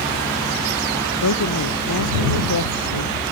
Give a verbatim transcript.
Open your passenger